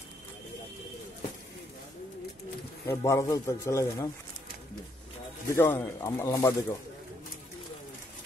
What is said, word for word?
बारह सौ तक चलेगा ना। दिखाओ लंबा दिखाओ।